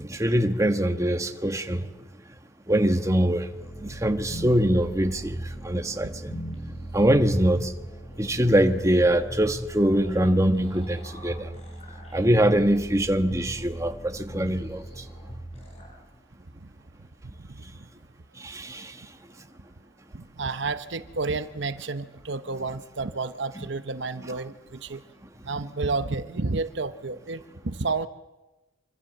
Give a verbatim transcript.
It really depends on the excursion when it's done well. It can be so innovative and exciting. And when it's not, it feels like they are just throwing random ingredients together. Have you had any fusion dish you have particularly loved? I had stick Korean Mexican taco once that was absolutely mind blowing. Kuchi and Biloke in Tokyo. It sounds